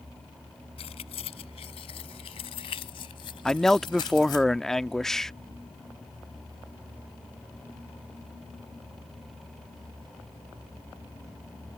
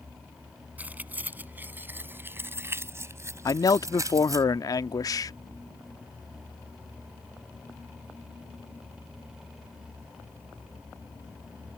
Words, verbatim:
I knelt before her in anguish.